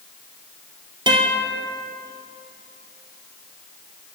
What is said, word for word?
(no speech)